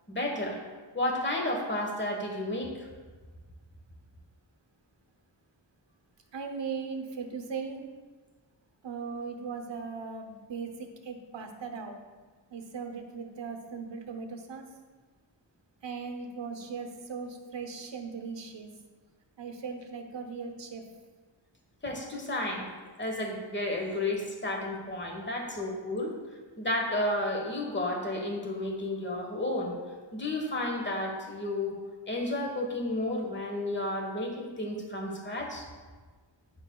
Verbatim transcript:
Better. What kind of pasta did you make? I made fettuccine. Uh, it was a basic egg pasta now. I served it with a simple tomato sauce, and it was just so fresh and delicious. I felt like a real chef. Festusine is a, ge- a great starting point. That's so cool that uh, you got uh, into making your own. Do you find that you enjoy cooking more when you're making things from scratch?